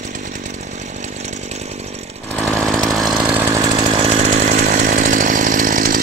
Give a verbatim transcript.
(no speech)